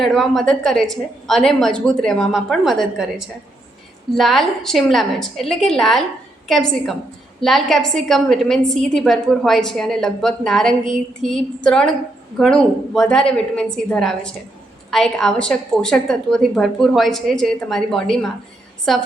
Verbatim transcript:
લડવામાં મદદ કરે છે અને મજબૂત રહેવામાં પણ મદદ કરે છે. લાલ શિમલા મિર્ચ એટલે કે લાલ કેપ્સિકમ. લાલ કેપ્સિકમ વિટામિન સીથી ભરપૂર હોય છે અને લગભગ નારંગીથી ત્રણ ઘણું વધારે વિટામિન સી ધરાવે છે. આ એક આવશ્યક પોષક તત્વોથી ભરપૂર હોય છે જે તમારી બોડીમાં સફ